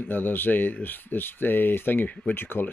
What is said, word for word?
Now there's a, it's, it's the thing, what do you call it,